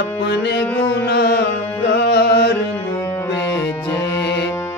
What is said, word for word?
अपने गुनाहगार नूं भेजे।